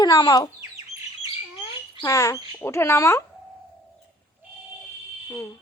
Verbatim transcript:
নামাও, হ্যাঁ উঠে নামাও। হুম